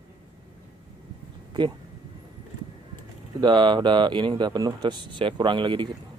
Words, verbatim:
Oke, udah udah ini udah penuh, terus saya kurangi lagi dikit.